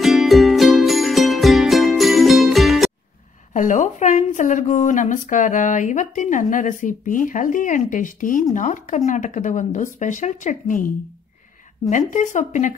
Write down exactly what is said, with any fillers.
Hello friends, ಎಲ್ಲರಿಗೂ ನಮಸ್ಕಾರ. ಇವತ್ತಿನ ನನ್ನ recipe healthy and tasty north ಕರ್ನಾಟಕದ ಒಂದು ಸ್ಪೆಷಲ್ ಚಟ್ನಿ. ಮೆಂತ್ಯ ಸೊಪ್ಪಿನ